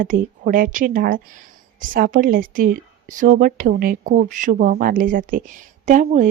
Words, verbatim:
मध्ये घोड्याची नाळ सापडल्यास ती सोबत ठेवणे खूप शुभ मानले जाते. त्यामुळे